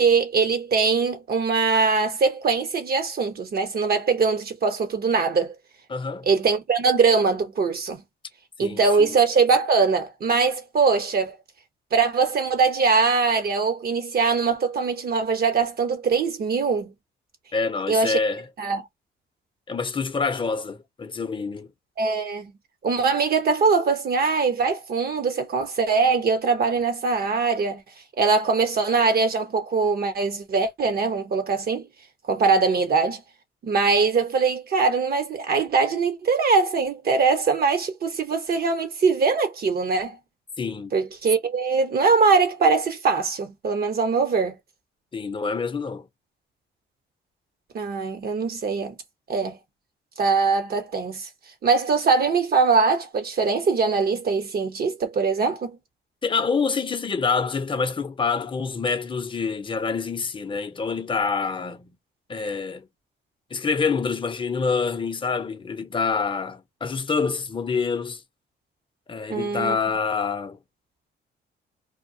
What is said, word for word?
ele tem uma sequência de assuntos, né? Você não vai pegando, tipo, assunto do nada. Aham. Ele tem um cronograma do curso. Sim, Então, isso eu sim. achei bacana. Mas, poxa, para você mudar de área ou iniciar numa totalmente nova já gastando três mil, É, não, eu isso achei que é, tá. é uma atitude corajosa, pra dizer o mínimo. Uma amiga até falou, falou assim, ai, vai fundo, você consegue, eu trabalho nessa área. Ela começou na área já um pouco mais velha, né? Vamos colocar assim, comparada à minha idade. Mas eu falei, cara, mas a idade não interessa, interessa mais, tipo, se você realmente se vê naquilo, né? Sim, Porque não é uma área que parece fácil, pelo menos ao meu ver. sim, não é mesmo não. Ai, eu não sei. É, é, tá, tá tenso. Mas tu sabe me falar, tipo, a diferença de analista e cientista, por exemplo? Ah, o cientista de dados, ele está mais preocupado com os métodos de, de análise em si, né? Então ele está escrevendo modelos de machine learning, sabe? Ele está ajustando esses modelos, é, ele Hum, está